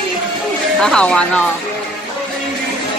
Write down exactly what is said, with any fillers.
好好玩哦。